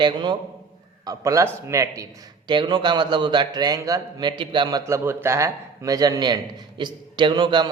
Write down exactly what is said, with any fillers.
टेग्नो plus मेटिव। टेग्नो का मतलब होता है ट्रायंगल, मेटिव का मतलब होता है मेजरमेंट। इस टेग्नो का